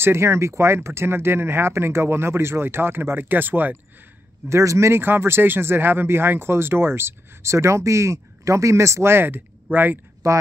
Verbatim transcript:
sit here and be quiet and pretend it didn't happen and go, well, nobody's really talking about it. Guess what? There's many conversations that happen behind closed doors. So don't be, don't be misled, right?